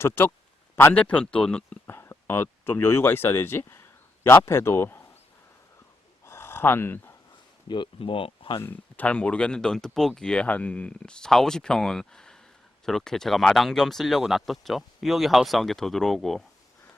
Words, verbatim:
저쪽 반대편 또 어, 좀 여유가 있어야 되지. 이 앞에도 한 뭐 한 잘 모르겠는데 언뜻 보기에 한 사오십 평은 저렇게 제가 마당 겸 쓰려고 놔뒀죠. 여기 하우스 한 개 더 들어오고